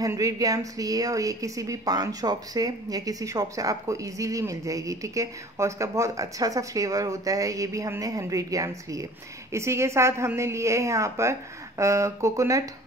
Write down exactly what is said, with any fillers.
Hundred grams लिए और ये किसी भी पान शॉप से या किसी शॉप से आपको इजीली मिल जाएगी, ठीक है। और इसका बहुत अच्छा सा फ्लेवर होता है। ये भी हमने हंड्रेड ग्राम्स लिए। इसी के साथ हमने लिए यहाँ पर कोकोनट